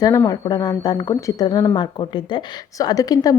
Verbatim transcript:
ಚಿತ್ರಾನ್ನ ಮಾಡ್ಕೊಡೋಣ ಅಂತ ಅಂದ್ಕೊಂಡು ಚಿತ್ರಾನ್ನ ಮಾಡಿಕೊಟ್ಟಿದ್ದೆ. ಸೊ ಅದಕ್ಕಿಂತ